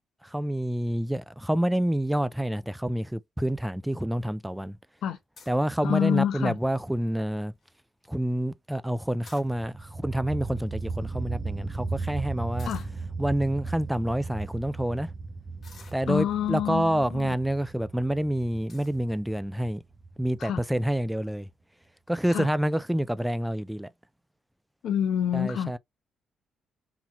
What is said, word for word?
เขามี ย เขาไม่ได้มียอดให้นะ แต่เขามีคือพื้นฐานที่คุณต้องทำต่อวัน ค่ะ แต่ว่าเขาอ๋อ ไม่ได้นับเป็นค่แบบะ ว่าคุณ เอ่อ คุณ เอ่อ เอาคนเข้ามา คุณทำให้มีคนสนใจกี่คน เขาไม่นับอย่างงั้น เขาก็แค่ให้มาว่า ค่ะ วันหนึ่งขั้นต่ำ หนึ่งร้อย สายคุณต้องโทรนะ แต่โดอ๋ย แล้วก็อ งานเนี่ย ก็คือแบบมันไม่ได้มี ไม่ได้มีเงินเดือนให้ มีแตค่่เปอะ ร์เซ็นต์ให้อย่างเดียวเลย ก็คือคสุ่ดท้ายะ มันก็ขึ้นอยู่กับแรงเราอยู่ดีแหละ อืม ค่ใช่ ะ ๆ